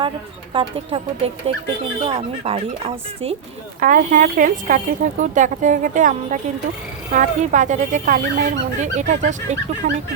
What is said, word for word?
আর কার্তিক ঠাকুর দেখতে দেখতে কিন্তু আমি বাড়ি আসছি। আর হ্যাঁ ফ্রেন্ডস, কার্তিক ঠাকুর দেখাতে দেখাতে আমরা কিন্তু হাতির বাজারে যে কালী মায়ের মন্দির, এটা জাস্ট একটুখানি